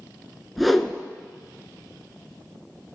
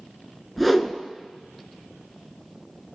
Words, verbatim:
(no speech)